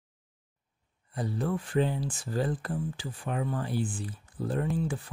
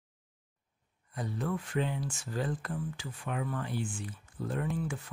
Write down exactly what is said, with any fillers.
Hello friends, welcome to Pharma Easy, learning the